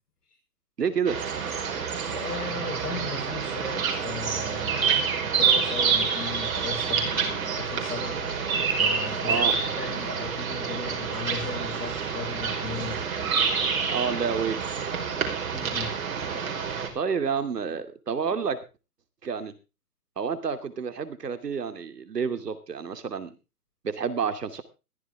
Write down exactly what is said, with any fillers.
ليه كده؟ آآ عشان ما فيش آآ دراسة وفي توسُّع في ال في السَنة، فزي ما آه. أنت فاهم أكيد الدنيا هتبقى عاملة إزاي ومشروع التخرُّج والكلام ده. آه، الله يقويك. إمم، إمم. طيب يا عم، طَب أقول لك يعني هو أنت كنت بتحب الكاراتيه يعني ليه بالضبط؟ يعني مثلًا بتحبه عشان ص